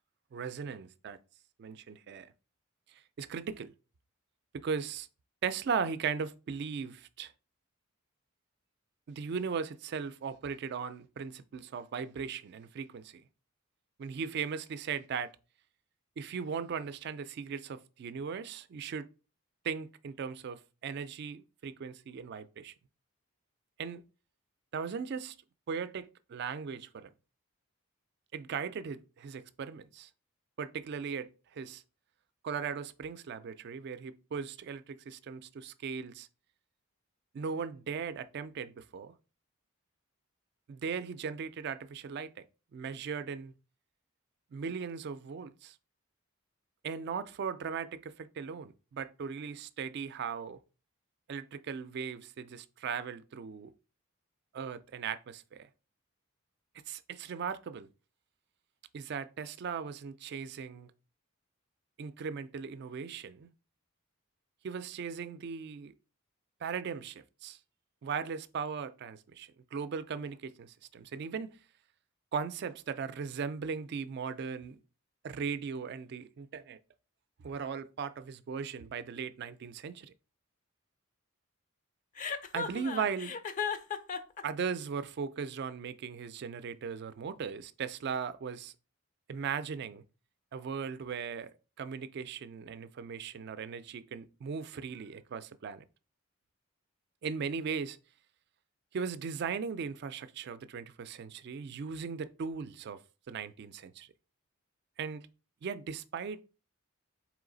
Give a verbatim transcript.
resonance that's mentioned here is critical because Tesla, he kind of believed the universe itself operated on principles of vibration and frequency. When he famously said that if you want to understand the secrets of the universe, you should think in terms of energy, frequency, and vibration. And that wasn't just poetic language for him, it guided his, his experiments, particularly at his Colorado Springs laboratory, where he pushed electric systems to scales no one dared attempt it before. There, he generated artificial lighting, measured in millions of volts, and not for dramatic effect alone, but to really study how electrical waves they just travel through Earth and atmosphere. It's it's remarkable is that Tesla wasn't chasing incremental innovation; he was chasing the paradigm shifts, wireless power transmission, global communication systems, and even concepts that are resembling the modern radio and the internet were all part of his version by the late nineteenth century. I believe while others were focused on making his generators or motors, Tesla was imagining a world where communication and information or energy can move freely across the planet. In many ways, he was designing the infrastructure of the twenty-first century using the tools of the nineteenth century. And yet, despite